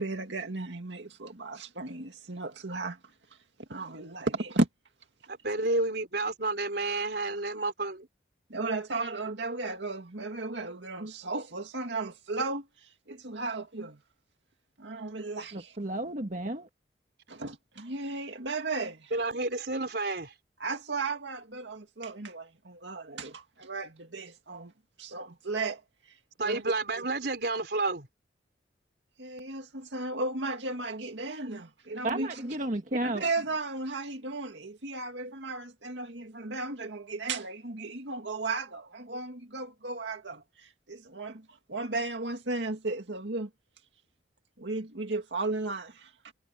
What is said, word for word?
bed I got now ain't made for a box spring. It's not too high. I don't really like it. I bet it is. We be bouncing on that man, handling that motherfucker. That's what I told her the other day. We gotta go. Maybe we gotta go get on the sofa or something on the floor. It's too high up here. I don't really like it. The floor, the bounce? Yeah, yeah, baby. Then I hit the ceiling fan. I swear I ride the better on the floor anyway. On God, I do. I ride the best on something flat. So you be like, baby, let's just get on the floor. Yeah, yeah, sometimes. Well, we might just might get down now. It don't I be like to get on the couch. It depends on how he doing it. If he already from my rest, stand up here in front of the bed, I'm just gonna get down there. You can get, you gonna go where I go. I'm going, you go, go where I go. This one, one band, one sound sets up here. We we just fall in line.